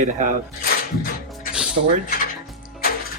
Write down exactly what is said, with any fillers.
to have storage.